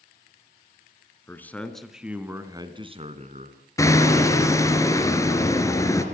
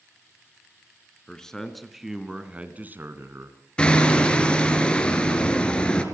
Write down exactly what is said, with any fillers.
Her sense of humor had deserted her.